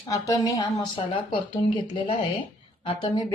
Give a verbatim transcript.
आता मी हा मसाला परतून घेतलेला आहे. आता मी